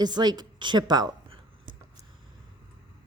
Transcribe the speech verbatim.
it's like chip out.